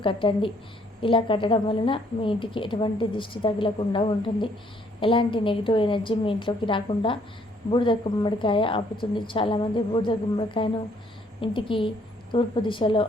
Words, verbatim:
కట్టండి. ఇలా కట్టడం వలన మీ ఇంటికి ఎటువంటి దిష్టి తగలకుండా ఉంటుంది. ఎలాంటి నెగిటివ్ ఎనర్జీ మీ ఇంట్లోకి రాకుండా బూడిద గుమ్మడికాయ ఆపుతుంది. చాలామంది బూడిద గుమ్మడికాయను ఇంటికి తూర్పు దిశలో